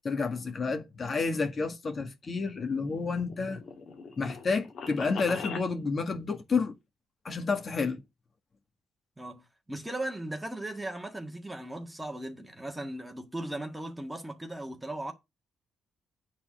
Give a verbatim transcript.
ترجع بالذكريات، ده عايزك يا اسطى تفكير اللي هو انت محتاج تبقى انت داخل جوه دماغ الدكتور عشان تعرف تحل. اه المشكله بقى ان الدكاتره ديت هي عامه بتيجي مع المواد الصعبه جدا، يعني مثلا دكتور زي ما انت قلت مبصمك كده او تلاوه عقل